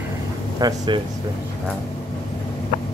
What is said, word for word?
Sì, sì. Eh.